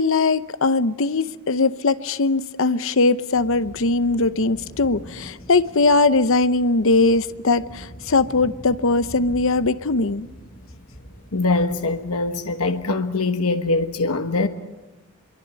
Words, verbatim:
like uh, these reflections uh, shapes our dream routines too, like we are designing days that support the person we are becoming. Well said, well said. I completely agree with you on that.